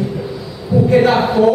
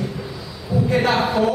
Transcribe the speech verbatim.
Porque da fome